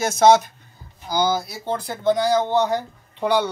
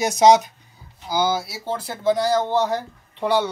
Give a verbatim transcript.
के साथ एक और सेट बनाया हुआ है, थोड़ा